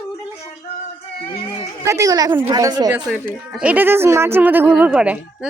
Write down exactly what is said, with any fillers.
কাতিগুলো এখন ফুটাইছে, এটা জাস্ট মাছের মধ্যে ঘুরঘুর করে।